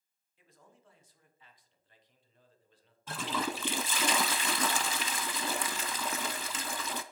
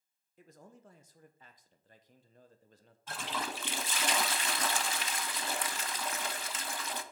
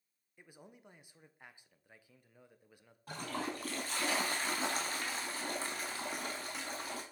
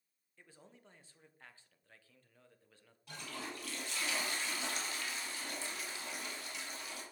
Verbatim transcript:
It was only by a sort of accident that I came to know that there was another...